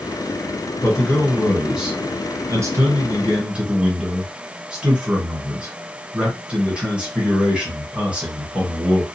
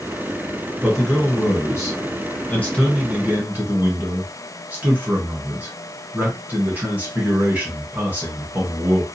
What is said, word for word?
But the girl rose, and turning again to the window, stood for a moment, wrapped in the transfiguration passing upon the wolf.